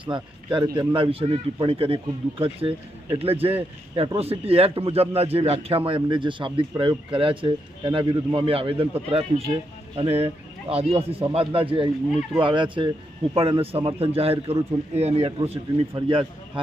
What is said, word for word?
ત્યારે તેમના વિશેની ટિપ્પણી કરી ખૂબ દુઃખદ છે. એટલે જે એટ્રોસિટી એક્ટ મુજબના જે વ્યાખ્યામાં એમને જે શાબ્દિક પ્રયોગ કર્યા છે એના વિરુદ્ધમાં મેં આવેદનપત્ર આપ્યું છે અને આદિવાસી સમાજના જે મિત્રો આવ્યા છે હું પણ એને સમર્થન જાહેર કરું છું. એ એની એટ્રોસિટીની ફરિયાદ